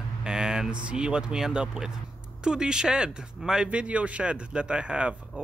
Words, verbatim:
and see what we end up with. To the shed, my video shed that I have.